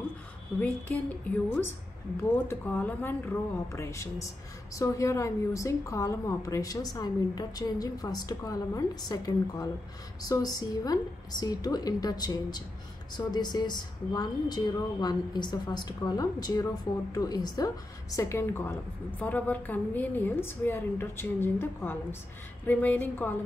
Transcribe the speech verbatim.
we can use both column and row operations. So here I am using column operations. I am interchanging first column and second column. So C one, C two interchange. So this is one zero one is the first column, zero four two is the second column. For our convenience, we are interchanging the columns. Remaining column